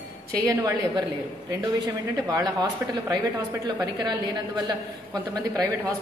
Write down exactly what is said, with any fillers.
చేయని వాళ్ళు ఎవరు లేరు. రెండో విషయం ఏంటంటే వాళ్ళ హాస్పిటల్ ప్రైవేట్ హాస్పిటల్లో పరికరాలు లేనందువల్ల కొంతమంది ప్రైవేట్ హాస్పిటల్